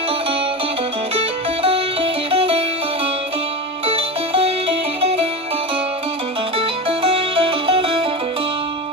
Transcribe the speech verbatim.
(no speech)